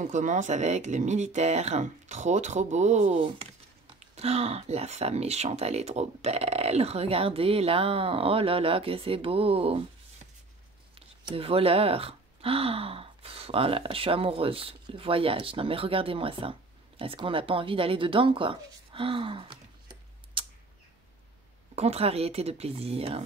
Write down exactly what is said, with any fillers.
On commence avec le militaire. Trop, trop beau. Oh, la femme méchante, elle est trop belle. Regardez là. Oh là là, que c'est beau. Le voleur. Oh, oh là là, je suis amoureuse. Le voyage. Non mais regardez-moi ça. Est-ce qu'on n'a pas envie d'aller dedans, quoi? Oh. Contrariété de plaisir.